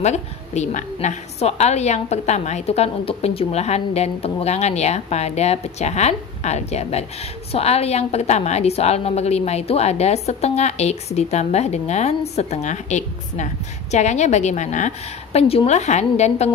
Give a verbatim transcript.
Nomor lima. Nah, soal yang pertama itu kan untuk penjumlahan dan pengurangan ya pada pecahan aljabar. Soal yang pertama di soal nomor lima itu ada setengah X ditambah dengan setengah X. Nah, caranya bagaimana? Penjumlahan dan pengurangan